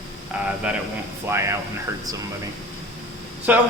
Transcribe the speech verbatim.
uh, that it won't fly out and hurt somebody. So